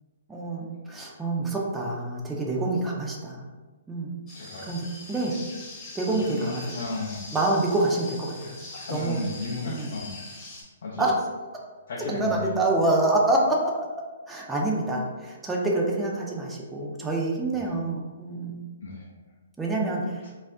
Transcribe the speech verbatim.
어. 어 무섭다. 되게 내공이 강하시다. 음. 그런 네. 내공이 되게 강하세요. 그냥 마음 믿고 가시면 될 것 같아요. 너무 하면 예. 인물처럼 아주 장난 깔끔하게 아니다. 와. 아닙니다. 절대 그렇게 생각하지 마시고 저희 힘내요. 음. 네. 왜냐면